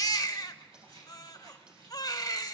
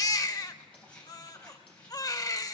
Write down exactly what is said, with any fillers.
(no speech)